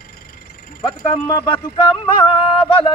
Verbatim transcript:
Bathukamma Bathukamma